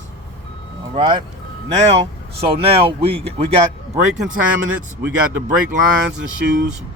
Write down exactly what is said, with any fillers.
All right. Now, so now we we got brake contaminants. We got the brake lines and shoes